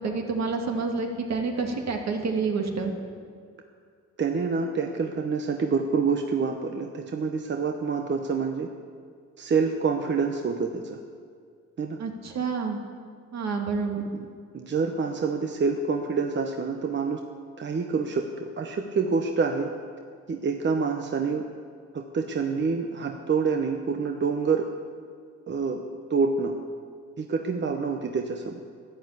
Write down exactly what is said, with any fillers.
की तुम्हाला समजलं की त्याने कशी टॅकल केली ही गोष्ट? त्याने ना टॅकल करण्यासाठी भरपूर गोष्टी वापरल्या. त्याच्यामध्ये सर्वात महत्त्वाचं म्हणजे सेल्फ कॉन्फिडन्स होतं त्याचा, है ना? अच्छा. हां, बरोबर. हं. जर माणसामध्ये सेल्फ कॉन्फिडन्स असला ना, तर माणूस काहीही करू शकतो. अशक्य गोष्ट आहे, की एका माणसाने फक्त छन्नी हातोड्याने पूर्ण डोंगर अ, तोडणं, ही कठीण भावना होती त्याच्यासमोर.